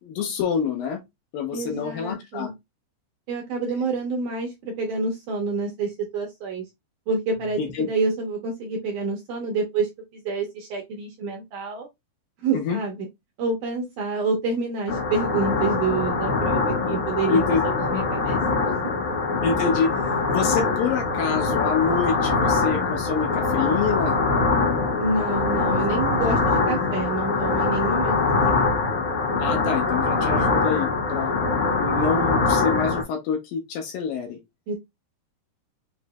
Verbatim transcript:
do sono, né, pra você não Exato. relaxar. Eu acabo demorando mais pra pegar no sono nessas situações, porque parece que Enten daí eu só vou conseguir pegar no sono depois que eu fizer esse checklist mental, Uhum. sabe, ou pensar ou terminar as perguntas do da prova que poderia Enten passar pela minha cabeça. Entendi. Você, por acaso, à noite, você consome cafeína? Não, não, eu nem gosto de café, não tomo em nenhum momento do dia. Ah tá, então já te ajuda aí, pra não ser mais um fator que te acelere.